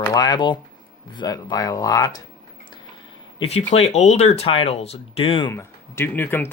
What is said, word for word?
reliable by a lot. If you play older titles, Doom, Duke Nukem